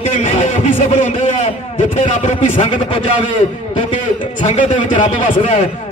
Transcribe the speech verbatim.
मेले उही सफल होंदे आ जिथे रब रूपी संगत पुज जावे, क्योंकि संगत दे विच रब वसदा है।